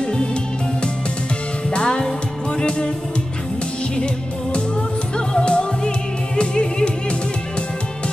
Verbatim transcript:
날 부르는 당신의